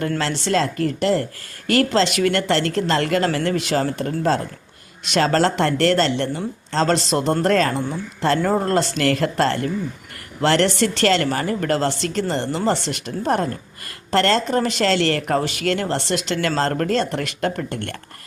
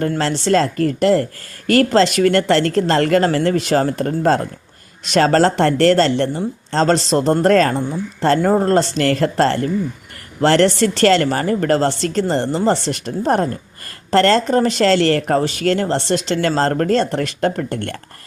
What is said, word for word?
മനസ്സിലാക്കിയിട്ട് ഈ പശുവിനെ തനിക്ക് നൽകണമെന്ന് വിശ്വാമിത്രൻ പറഞ്ഞു. ശബള തൻ്റേതല്ലെന്നും അവൾ സ്വതന്ത്രയാണെന്നും തന്നോടുള്ള സ്നേഹത്താലും വരസിദ്ധ്യാലുമാണ് ഇവിടെ വസിക്കുന്നതെന്നും വസിഷ്ഠൻ പറഞ്ഞു. പരാക്രമശാലിയായ കൗശികന് വസിഷ്ഠൻ്റെ മറുപടി അത്ര ഇഷ്ടപ്പെട്ടില്ല.